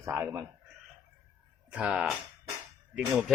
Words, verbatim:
สารกับมันถ้าจริงๆผม